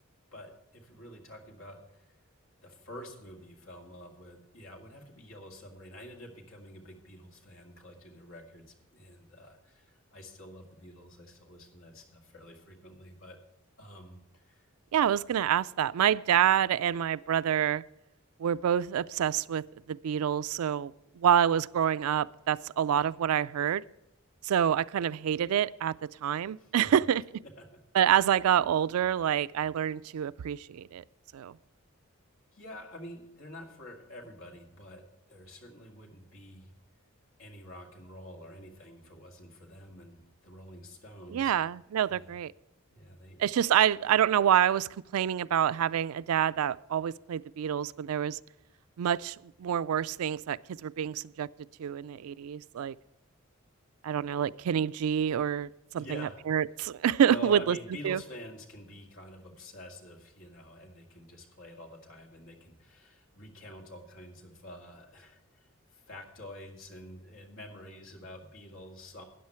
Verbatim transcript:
But if you're really talking about the first movie you fell in love with, yeah, it would have to be Yellow Submarine. I ended up becoming a big Beatles fan, collecting their records, and uh, I still love the Beatles. I still listen to that stuff fairly frequently, but um, Yeah, I was gonna ask that. My dad and my brother were both obsessed with the Beatles, so while I was growing up, that's a lot of what I heard. So I kind of hated it at the time. But as I got older, like, I learned to appreciate it, so yeah, I mean, they're not for everybody, but there certainly wouldn't be any rock and roll or anything if it wasn't for them and the Rolling Stones. yeah, no, they're Yeah, great. yeah, they. It's just I I don't know why I was complaining about having a dad that always played the Beatles when there was much more worse things that kids were being subjected to in the eighties, like, I don't know, like Kenny G or something that Yeah. parents Well, I would mean, listen to. Beatles fans can be kind of obsessive, you know, and they can just play it all the time, and they can recount all kinds of uh, factoids and, and memories about Beatles, so-